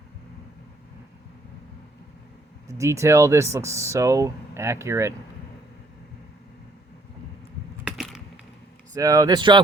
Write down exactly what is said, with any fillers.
The detail of this looks so accurate. So this truck